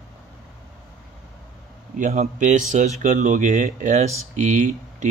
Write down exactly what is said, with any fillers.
यहाँ पे सर्च कर लोगे एस ई टी